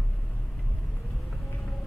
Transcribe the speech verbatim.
(no speech)